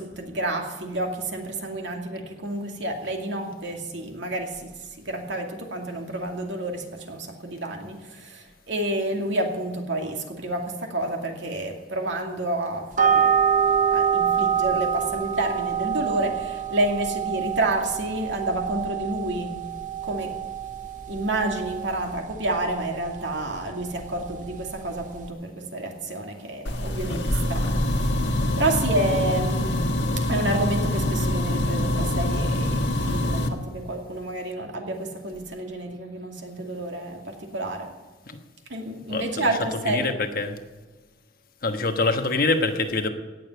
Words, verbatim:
frutta di graffi, gli occhi sempre sanguinanti, perché comunque sia lei di notte si, magari si, si grattava e tutto quanto e non provando dolore si faceva un sacco di danni. E lui appunto poi scopriva questa cosa perché provando a farle, a infliggerle, passami il termine, del dolore, lei invece di ritrarsi andava contro di lui come immagini imparata a copiare, ma in realtà lui si è accorto di questa cosa appunto per questa reazione che è ovviamente strana. Però sì, è, è un argomento che spesso viene ripreso da serie, il fatto che qualcuno magari non abbia questa condizione genetica che non sente dolore è particolare. Invece ti ho lasciato serie... finire perché no, dicevo ti ho lasciato finire perché ti vedo